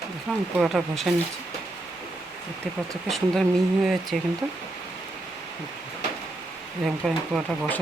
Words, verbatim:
দেখো আমি পোড়াটা ঘষে নিচ্ছি, দেখতে পাচ্ছ কি সুন্দর মিহি হয়ে যাচ্ছে কিন্তু এরকম করে আমি পোড়াটা ঘষে